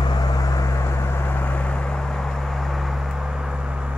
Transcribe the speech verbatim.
(no speech)